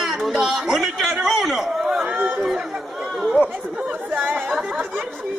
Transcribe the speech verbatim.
Un dichiaro uno! Scusa, eh, ho detto dieci.